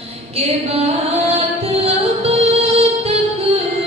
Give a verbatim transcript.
के बाद